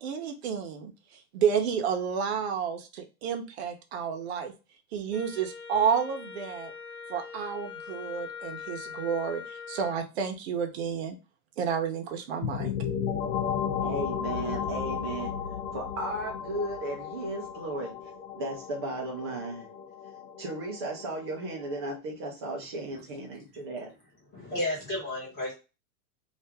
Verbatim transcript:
anything that he allows to impact our life, he uses all of that for our good and his glory. So I thank you again, and I relinquish my mic. Amen. Amen. For our good and his glory. That's the bottom line. Teresa, I saw your hand, and then I think I saw Shan's hand after that. Yes, good morning, praise.